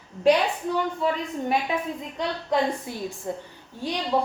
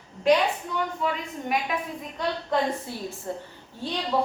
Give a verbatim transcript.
Best known for his metaphysical conceits. ये